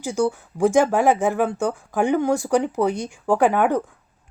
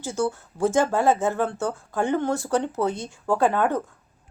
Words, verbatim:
చుతూ భుజబల గర్వంతో కళ్ళు మూసుకొని పోయి ఒకనాడు